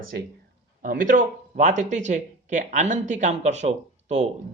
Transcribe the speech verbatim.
છે। મિત્રો વાત એટલી છે કે આનંદથી કામ કરશો તો